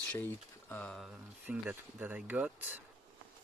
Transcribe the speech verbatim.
shape uh, thing that, that I got.